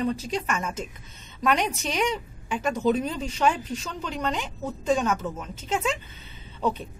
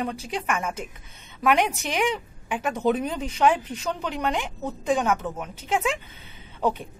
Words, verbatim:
হচ্ছে কি ফ্যানাটিক, মানে যে একটা ধর্মীয় বিষয়ে ভীষণ পরিমাণে উত্তেজনা প্রবণ, ঠিক আছে? ওকে,